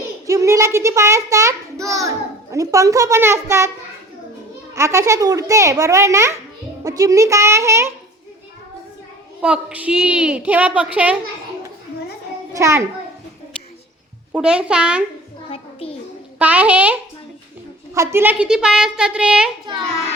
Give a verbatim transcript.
चिमणीला किती पाय असतात? दोन. आणि पंख पण असतात. आकाशात उडते, बरोबर ना? मग चिमणी काय आहे? पक्षी. ठेवा पक्षी. छान. पुढे सांग. हत्ती. काय आहे? हत्तीला किती पाय असतात रे?